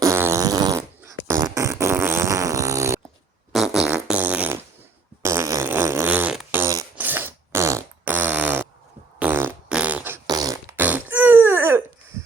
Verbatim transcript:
(no speech)